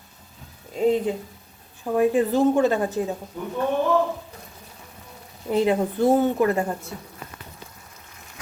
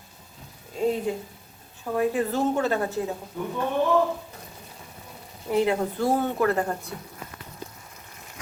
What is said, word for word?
এই যে সবাইকে জুম করে দেখাচ্ছি, এই দেখো, এই দেখো জুম করে দেখাচ্ছি।